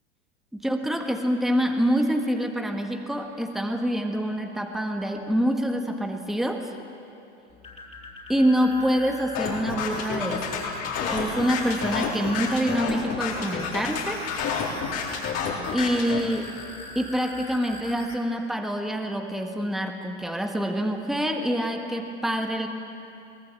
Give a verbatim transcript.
Yo creo que es un tema muy sensible para México. Estamos viviendo una etapa donde hay muchos desaparecidos y no puedes hacer una burla de eso. Es una persona que nunca vino a México a documentarse y, y prácticamente hace una parodia de lo que es un narco, que ahora se vuelve mujer y ay, qué padre